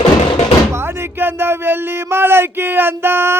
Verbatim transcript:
பாதிக்கு அந்த வெள்ளி மலைக்கு அந்த